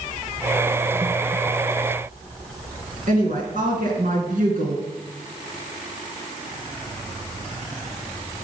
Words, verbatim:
Anyway, I'll get my bugle.